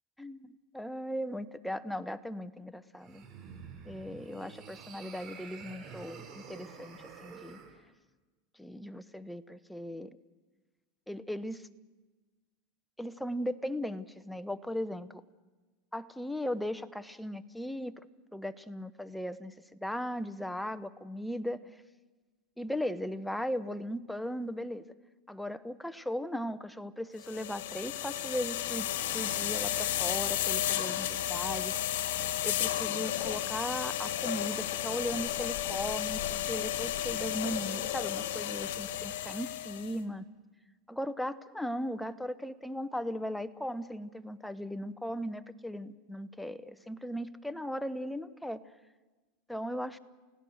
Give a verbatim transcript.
Ai, é muito gato não, gato é muito engraçado. Eh, eu acho a personalidade deles muito interessante, assim, de de de você ver, porque ele eles eles são independentes, né, igual, por exemplo, aqui eu deixo a caixinha aqui para o para o gatinho fazer as necessidades, a água, a comida, e beleza, ele vai, eu vou limpando, beleza. Agora o cachorro não, o cachorro eu preciso levar três, quatro vezes por por dia lá pra fora pra ele fazer as necessidades, eu preciso colocar a comida, ficar olhando se ele come, porque ele é todo cheio das manias, sabe, umas coisas assim que tem que ficar em cima. Agora o gato não, o gato a hora que ele tem vontade ele vai lá e come, se ele não tem vontade ele não come, não é porque ele não quer, é simplesmente porque na hora ali ele não quer. Então eu acho